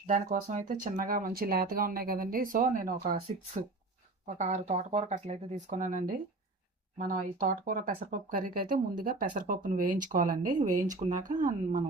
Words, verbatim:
దానికోసం అయితే చిన్నగా మంచి లేతగా ఉన్నాయి కదండి. సో నేను ఒక సిక్స్ ఒక ఆరు తోటకూర కట్టలు అయితే తీసుకున్నానండి. మనం ఈ తోటకూర పెసరపప్పు కర్రీకి అయితే ముందుగా పెసరపప్పును వేయించుకోవాలండి. వేయించుకున్నాక మనం